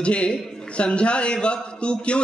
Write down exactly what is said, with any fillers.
मुझे समझा ए वक्त तू क्यों